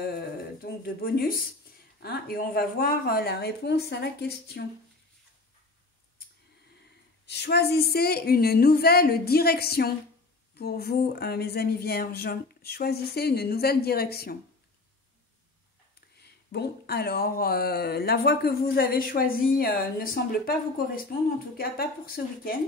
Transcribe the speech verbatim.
euh, donc de bonus. Hein, et on va voir la réponse à la question. Choisissez une nouvelle direction pour vous, hein, mes amis vierges. Choisissez une nouvelle direction. Bon, alors, euh, la voie que vous avez choisie euh, ne semble pas vous correspondre, en tout cas pas pour ce week-end.